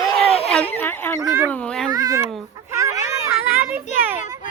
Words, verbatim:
এখন কি করবো এখন কি করবো